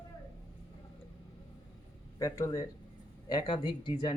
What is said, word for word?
পেট্রোলের একাধিক ডিজাইন